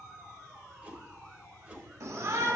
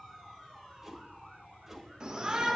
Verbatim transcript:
(no speech)